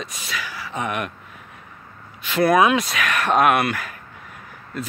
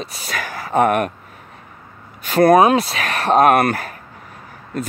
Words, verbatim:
uh, forms. Um,